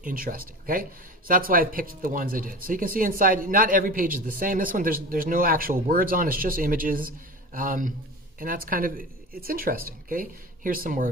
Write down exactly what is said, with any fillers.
interesting, okay? So that's why I picked the ones I did. So you can see inside, not every page is the same. This one, there's, there's no actual words on, it's just images. Um, and that's kind of, it's interesting, okay? Here's some more